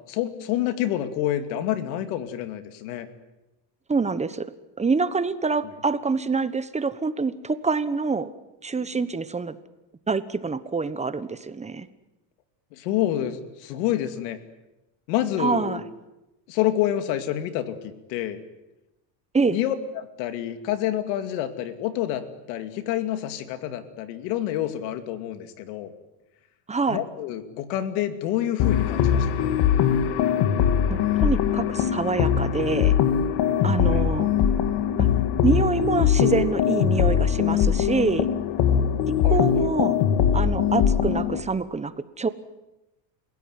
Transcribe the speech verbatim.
そそんな規模な公園ってあまりないかもしれないですね。そうなんです。田舎に行ったらはい。あるかもしれないですけど、ほんとに都会の中心地にそんな大規模な公園があるんですよね。そうです。すごいですね。まず、はい。その公園を最初に見た時って、ええ、匂いだったり、風の感じだったり、音だったり、光の差し方だったり、いろんな要素があると思うんですけど、まはい。ず五感でどういう風に感じましたか？とにかく爽やかで、あはい。の、ま、匂いも自然のいい匂いがしますし、気候はいはい。も、あの、暑くなく寒くなく、ちょ